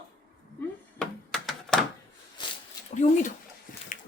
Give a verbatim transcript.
응? 우리 용이도.